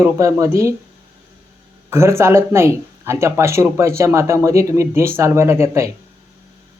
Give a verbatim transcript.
रुपयामध्ये घर चालत नाही आणि त्या पाचशे रुपयाच्या मातामध्ये तुम्ही देश चालवायला देताय.